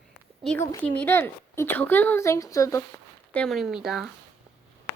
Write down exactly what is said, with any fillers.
이거 비밀은 이 적외선생 셋업 때문입니다.